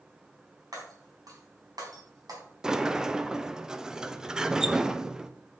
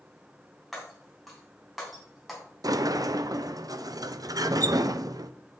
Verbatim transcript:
(no speech)